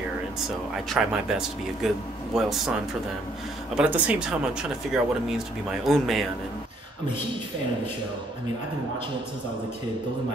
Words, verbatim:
And so I try my best to be a good, loyal son for them. Uh, but at the same time, I'm trying to figure out what it means to be my own man. And I'm a huge fan of the show. I mean, I've been watching it since I was a kid, building my